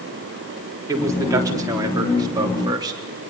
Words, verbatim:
It was the Duchess, however, who spoke first.